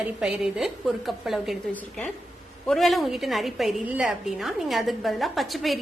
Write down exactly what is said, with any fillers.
நரிப்பயிறு இது ஒரு கப் அளவுக்கு எடுத்து வச்சிருக்கேன். ஒருவேளை உங்ககிட்ட நரிப்பயிறு இல்ல அப்படின்னா நீங்க அதுக்கு பதிலா பச்சை பயிறு